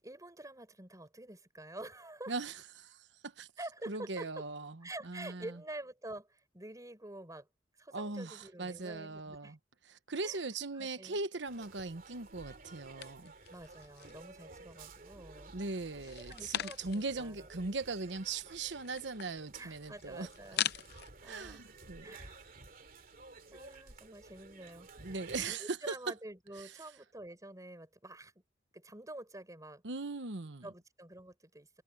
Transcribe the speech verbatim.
일본 드라마들은 다 어떻게 됐을까요? 그러게요. 아. 옛날부터 느리고 막 어 서정적이기로 유명했는데. 맞아요. 그래서 요즘에 맞아요. K-드라마가 인기인 것 같아요. 맞아요. 너무 잘 찍어 가지고 네. 참 지 전개 전개 이상하게 경계가 그냥 시원시원하잖아요, 요즘에는 맞아, 또. 맞아요. 아. 네. 아 정말 재밌네요. 네. 미국 드라마들도 처음부터 예전에 막 그 막 그 잠도 못 자게 막 음. 밀어붙이던 그런 것들도 있었